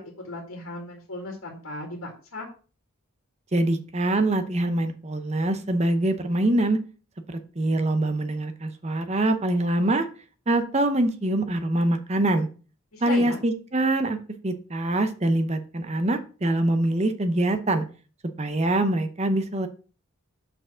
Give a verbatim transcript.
ikut latihan mindfulness tanpa dipaksa? Jadikan latihan mindfulness sebagai permainan, seperti lomba mendengarkan suara paling lama atau mencium aroma makanan. Bisa ya? Variasikan aktivitas dan libatkan anak dalam memilih kegiatan supaya mereka bisa